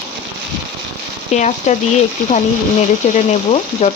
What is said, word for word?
পেঁয়াজটা দিয়ে একটুখানি নেড়ে চেড়ে নেব। যত